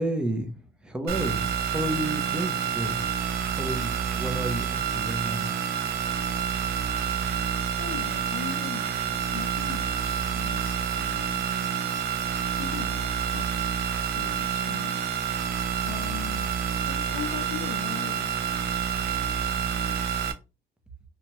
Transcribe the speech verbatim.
Hey, hello. How are you doing today? How are you, what are you up to right now? Hey, I'm doing nothing much. Just um, chilling outside, chilling with friends. Um, what, what about you? How are you?